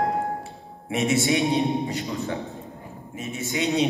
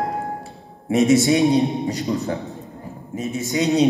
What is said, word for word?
Nei disegni, mi scusa, nei disegni